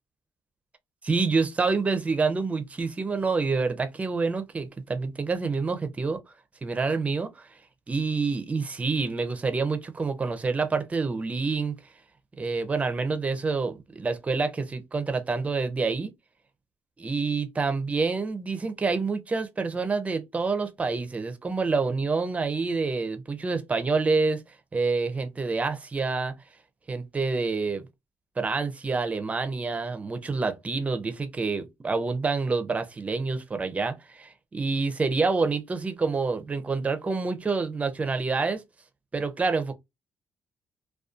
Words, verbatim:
Sí, yo he estado investigando muchísimo, ¿no? Y de verdad qué bueno que, que también tengas el mismo objetivo similar al mío. Y, y sí, me gustaría mucho como conocer la parte de Dublín. Eh, bueno, al menos de eso, la escuela que estoy contratando desde ahí. Y también dicen que hay muchas personas de todos los países. Es como la unión ahí de muchos españoles, eh, gente de Asia, gente de Francia, Alemania, muchos latinos. Dice que abundan los brasileños por allá. Y sería bonito, sí, como reencontrar con muchas nacionalidades. Pero claro,